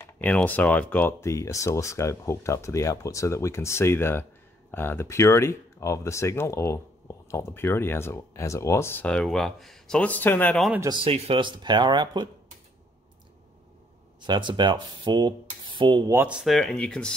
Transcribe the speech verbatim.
And also I've got the oscilloscope hooked up to the output so that we can see the uh, the purity of the signal, or, or not the purity as it, as it was. So, uh, so let's turn that on and just see first the power output. So that's about four, four watts there, and you can